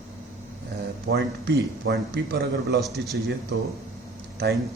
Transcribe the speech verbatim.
point P point P पर अगर velocity चाहिए तो टाइम